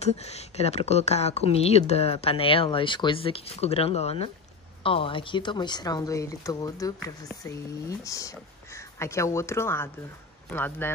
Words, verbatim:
que dá pra colocar comida, panela, as coisas aqui, ficou grandona. Ó, aqui tô mostrando ele todo pra vocês. Aqui é o outro lado, o lado da